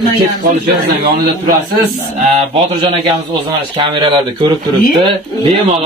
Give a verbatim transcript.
Ketib qolishingiz yonida turasiz. Botirjon akamiz o'zi mana shu kameralarda ko'rib turibdi. Bemalol